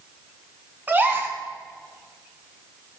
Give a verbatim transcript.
(no speech)